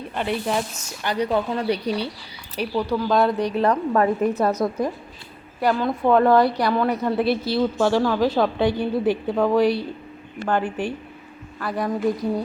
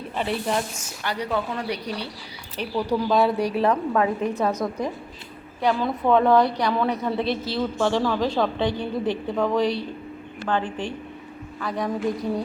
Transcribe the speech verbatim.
আর এই গাছ আগে কখনো দেখিনি, এই প্রথমবার দেখলাম বাড়িতেই চাষ হতে। কেমন ফল হয়, কেমন এখান থেকে কি উৎপাদন হবে সবটাই কিন্তু দেখতে পাবো এই বাড়িতেই, আগে আমি দেখিনি।